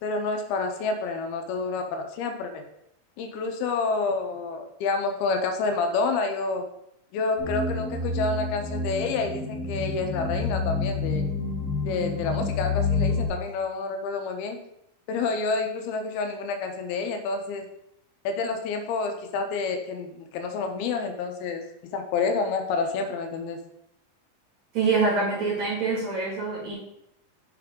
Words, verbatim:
pero no es para siempre, no, no todo dura para siempre. Incluso, digamos, con el caso de Madonna, yo, yo creo que nunca he escuchado una canción de ella y dicen que ella es la reina también de, de, de la música, algo así le dicen también, no, no recuerdo muy bien, pero yo incluso no he escuchado ninguna canción de ella, entonces es de los tiempos quizás de, que, que no son los míos, entonces quizás por eso no es para siempre, ¿me entendés? Sí, exactamente, yo también pienso eso y